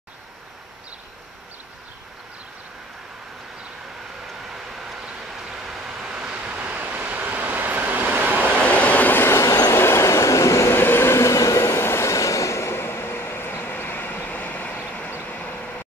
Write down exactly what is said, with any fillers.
(no speech)